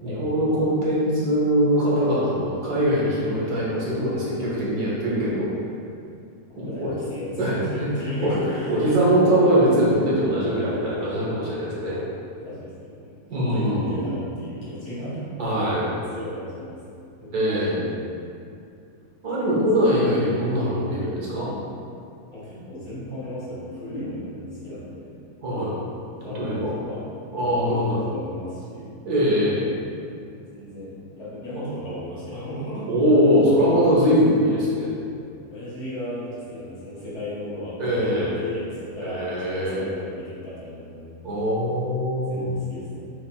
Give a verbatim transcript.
日本のコンテンツの方々も海外に広めたい活動は積極的にやってるけど、お、お、お膝元はまあ別に褒めても大丈夫や、みたいな感じなのかもしれないですね。うこれでいいんん。だなっていう気持ちがはい。強いかもしれないですね。ええ。アニメコナン以外にどんなの見るんですか？まあ、結構全般見ますけど、古いのも好きなんで、はい。例えば。ラブライブとか、ああ、なんだろとかも見ますし、う。ええ。全然、ヤマヤマトとかも見ますよ。おお、それはまた随分いいですね。親父がめっちゃ好きなんで、その世代のものは結構見えてて、そこかえら自分もそういうえ。の見てみたって感じなんで、おー。全部好きですね。